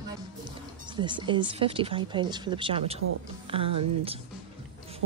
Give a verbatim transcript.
So this is fifty-five pounds for the pyjama top and